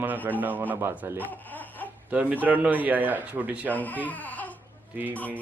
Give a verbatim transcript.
मनाकडनं मला बाचाले. तर मित्रांनो, ही आहे छोटीशी अंगठी, ती मी